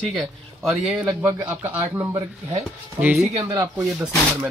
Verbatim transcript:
ठीक है। और ये लगभग आपका आठ नंबर है, और इसी के अंदर आपको ये दस नंबर में